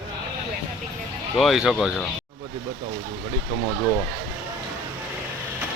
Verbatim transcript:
જોઈ શકો છો બધી બતાવું છું ઘડી કમો જુઓ